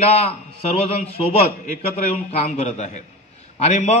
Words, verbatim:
सर्वजण सोबत एकत्र येऊन काम करत आहेत आणि मग